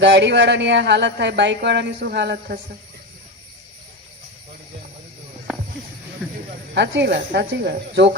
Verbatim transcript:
ગાડી વાળાની આ હાલત થાય, બાઇક વાળાની શું હાલત થશે? સાચી વાત, સાચી વાત. જોખમ